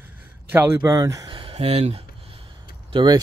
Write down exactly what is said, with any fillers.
calorie burn and duration.